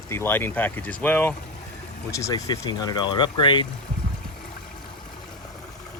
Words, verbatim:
the lighting package as well, which is a fifteen hundred dollar upgrade.